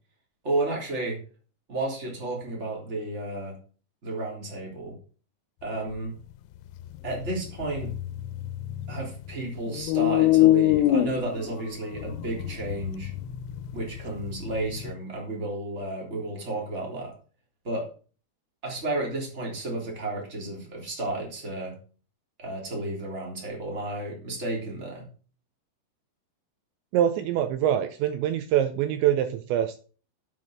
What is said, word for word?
Oh, and actually, whilst you're talking about the uh, the round table, um, at this point, have people started to leave? I know that there's obviously a big change which comes later, and, and we will uh, we will talk about that. But I swear at this point, some of the characters have, have started to uh, to leave the round table. Am I mistaken there? No, I think you might be right. Because when when you first when you go there for the first